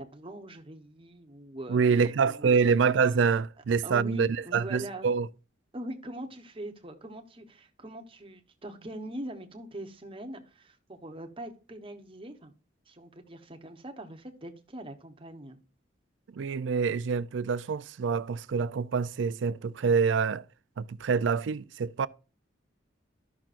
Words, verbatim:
la boulangerie ou Oui, heu, les cafés, les magasins, les salles oui, les salles de voilà. sport. Oui, comment tu fais toi? Comment tu comment tu tu t'organises, admettons, tes semaines pour, heu, pas être pénalisé, enfin, si on peut dire ça comme ça, par le fait d'habiter à la campagne? Oui, mais j'ai un peu de la chance, voilà, parce que la campagne, c'est c'est à peu près, euh, à peu près de la ville. C'est pas